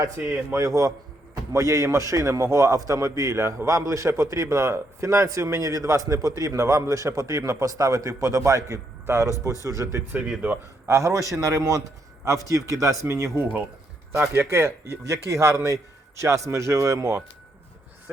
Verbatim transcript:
моєго, моєї машини, мого автомобіля. Вам лише потрібно, фінансів мені від вас не потрібно, вам лише потрібно поставити вподобайки та розповсюджити це відео. А гроші на ремонт автівки дасть мені Google. Так, яке, в який гарний час ми живемо.